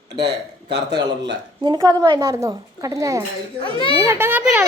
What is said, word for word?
കറുത്ത കളറുള്ള നിനക്കത് വേണമായിരുന്നോ കട്ടൻ ചായ? നീ കട്ടൻ കാപ്പിയിലാണോ?